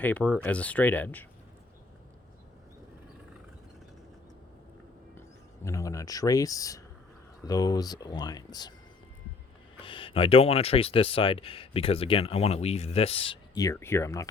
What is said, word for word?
paper as a straight edge. And I'm going to trace those lines. Now I don't want to trace this side because, again, I want to leave this ear here. I'm not